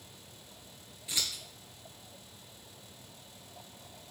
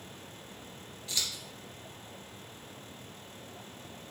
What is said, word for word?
(no speech)